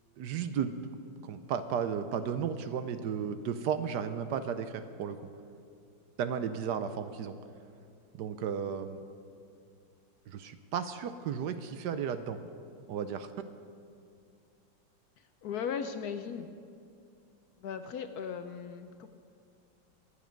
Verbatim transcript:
Juste de com pas pas de pas de nom, tu vois? Mais de de forme, j'arrive même pas à te la décrire, pour le coup. Tellement elle est bizarre la forme qu'ils ont. Donc, heu, je suis pas sûr que j'aurais kiffé aller là-dedans, on va dire. Ouais, ouais, j'imagine. Bah, après, hem, com